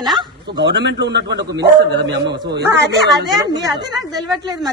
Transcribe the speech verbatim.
Government లో ఉన్నటువంటి ఒక మినిస్టర్ కదా మీ అమ్మ. సో అదే అదే అండి, అదే నాకు తెలియట్లేదు.